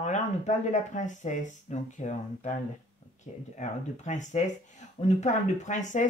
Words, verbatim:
Alors là, on nous parle de la princesse. Donc, euh, on parle okay, de, alors, de princesse. On nous parle de princesse